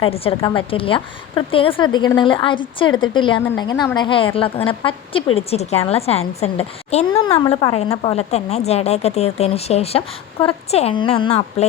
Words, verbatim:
കരിച്ചെടുക്കാൻ പറ്റില്ല. പ്രത്യേകം ശ്രദ്ധിക്കണം, നിങ്ങൾ അരിച്ചെടുത്തിട്ടില്ല എന്നുണ്ടെങ്കിൽ നമ്മുടെ ഹെയറിലൊക്കെ അങ്ങനെ പറ്റി പിടിച്ചിരിക്കാനുള്ള ചാൻസ് ഉണ്ട്. എന്നും നമ്മൾ പറയുന്ന പോലെ തന്നെ ജടയൊക്കെ തീർത്തതിന് ശേഷം കുറച്ച് എണ്ണ ഒന്ന് അപ്ലൈ